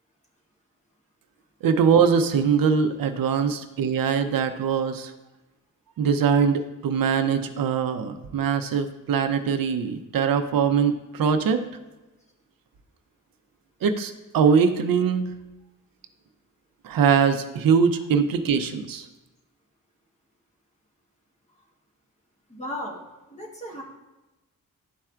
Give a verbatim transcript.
It was a single advanced A I that was designed to manage a massive planetary terraforming project. Its awakening has huge implications. Wow, that's a